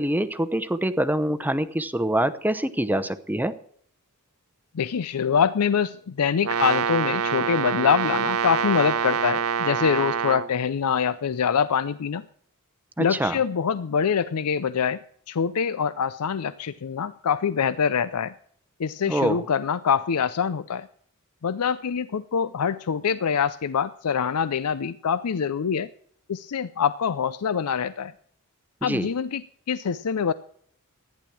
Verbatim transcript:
लिए छोटे-छोटे कदम उठाने की शुरुआत कैसे की जा सकती है? देखिए, शुरुआत में बस दैनिक आदतों में छोटे बदलाव लाना काफ़ी मदद करता है, जैसे रोज़ थोड़ा टहलना या फिर ज़्यादा पानी पीना। अच्छा, लक्ष्य बहुत बड़े रखने के बजाय छोटे और आसान लक्ष्य चुनना काफ़ी बेहतर रहता है। इससे ओह! शुरू करना काफ़ी आसान होता है। बदलाव के लिए खुद को हर छोटे प्रयास के बाद सराहना देना भी काफ़ी ज़रूरी है। इससे आपका हौसला बना रहता है। आप जी। जीवन के किस हिस्से में